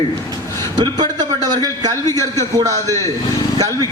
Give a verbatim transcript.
பிற்படுத்தப்பட்டவர்கள் கல்வி கற்க கூடாது, கல்வி